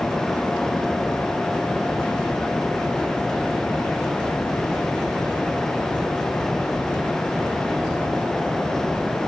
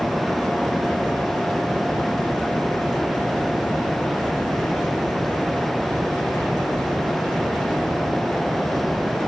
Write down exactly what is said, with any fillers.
(no speech)